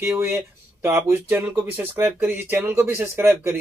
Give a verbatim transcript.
किए हुए हैं तो आप उस चैनल को भी सब्सक्राइब करिए, इस चैनल को भी सब्सक्राइब करिए।